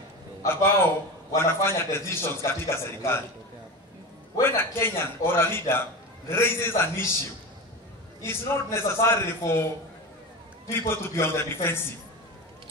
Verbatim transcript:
ambao wanafanya decisions katika serikali. When a Kenyan or a leader raises an issue, it's not necessarily for people to be on the defensive.